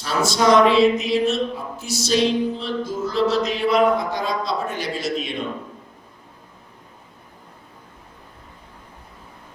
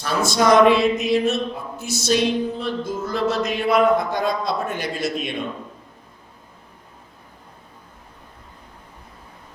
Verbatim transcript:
සංසාරයේ තියෙන අතිශයින්ම දුර්ලභ දේවල් හතරක් අපට ලැබිලා තියෙනවා.